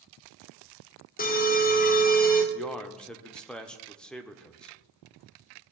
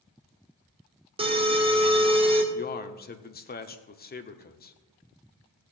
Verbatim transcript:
The arms have been slashed with saber cuts.